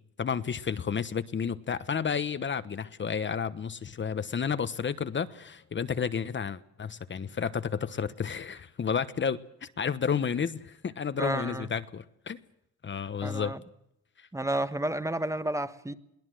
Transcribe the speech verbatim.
طبعا مفيش في الخماسي باك يمين وبتاع، فانا بقى ايه بلعب جناح شويه، العب نص شويه، بس ان انا ابقى سترايكر ده يبقى انت كده جنيت على نفسك، يعني الفرقه بتاعتك هتخسر كده بضاعة كتير قوي. عارف ضرب المايونيز انا ضرب المايونيز آه بتاع الكوره. اه انا بالظبط. انا احنا الملعب اللي انا بلعب فيه